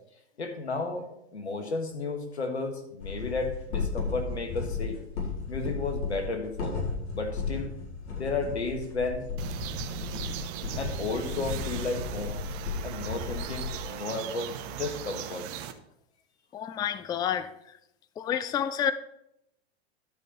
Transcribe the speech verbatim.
Yet now, emotions, new struggles, maybe that discomfort make us say music was better before. But still, there are days when an old song feel like home, and no thinking, no effort, just comfort. Oh my god. Old songs are